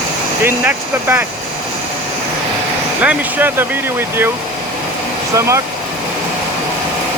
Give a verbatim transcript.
in next to back. Let me share the video with you. Samak.